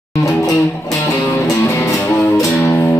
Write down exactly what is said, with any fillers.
(no speech)